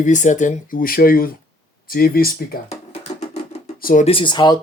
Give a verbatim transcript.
T V setting, it will show you T V speaker. So this is how